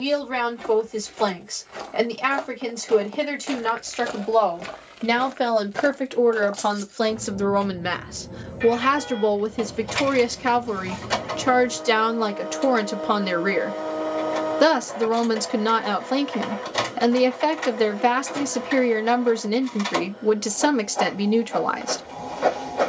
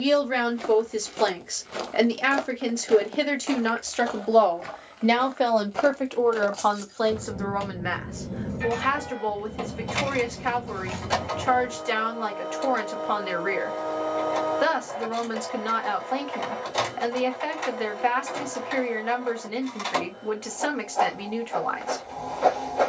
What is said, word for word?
wheeled round both his flanks, and the Africans, who had hitherto not struck a blow, now fell in perfect order upon the flanks of the Roman mass, while Hasdrubal with his victorious cavalry charged down like a torrent upon their rear. Thus the Romans could not outflank him, and the effect of their vastly superior numbers in infantry would to some extent be neutralized.